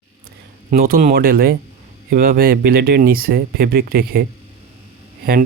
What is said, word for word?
নতুন মডেলে এভাবে ব্লেডের নিচে ফেব্রিক রেখে হ্যান্ড